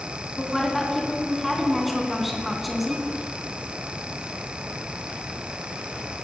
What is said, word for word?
But what about people who have a natural function of choosing?